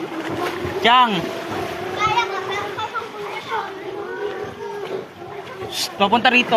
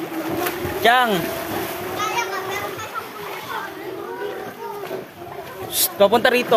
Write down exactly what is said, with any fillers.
Chang. Papunta rito.